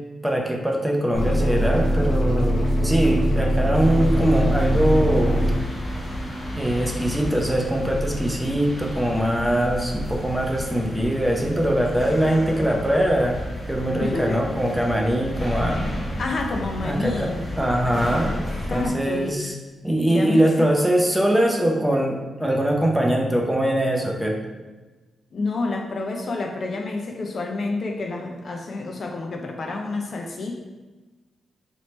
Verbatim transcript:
para qué parte de Colombia será, pero sí, acá un, como algo eh, exquisito, o sea, es como un plato exquisito, como más, un poco más restringido y así, pero la verdad hay la gente que la prueba, que es muy rica, ¿no? Como camarí, como a... Ajá, como maní. Ajá, entonces, ¿y, y las probaste solas o con algún acompañante o cómo viene eso? ¿Qué? No, las probé sola, pero ella me dice que usualmente que las hacen, o sea, como que preparan una salsita